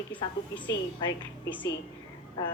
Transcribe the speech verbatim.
memiliki satu visi, baik visi